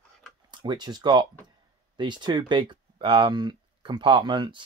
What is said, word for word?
which has got these two big um, compartments